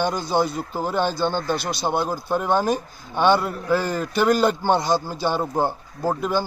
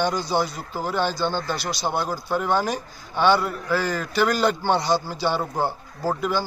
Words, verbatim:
আরো জয়যুক্ত করে আই জানার দেশের সেবা করতে পারি বানি আর এই টেবিল লাইট মার হাত মে যাহার ভোট দিবেন।